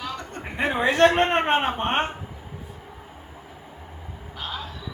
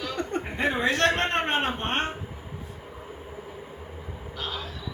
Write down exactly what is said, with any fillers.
నేను వైజాగ్లోనే ఉన్నానమ్మా.